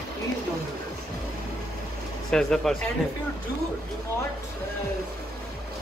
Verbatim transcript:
Please don't do this. Says the person. And if you do, do not uh,